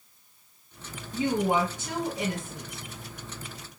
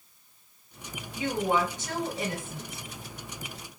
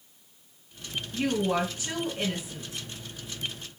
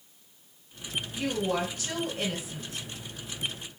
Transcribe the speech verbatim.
You are too innocent.